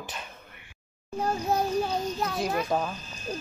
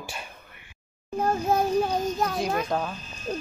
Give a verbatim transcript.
जी बेटा।